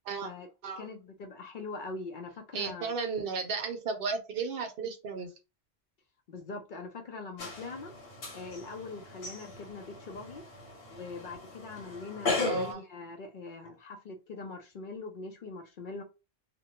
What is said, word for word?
فكانت بتبقى حلوة أوي، أنا هي فاكرة. فعلًا ده أنسب وقت ليها عشان الشمس. بالضبط، أنا فاكرة لمّا طلعنا آآ الأول خلّانا ركبنا beach buggy وبعد كده عمل لنا زي آه. ر آآ حفلة كده marshmallow بنشوي marshmallow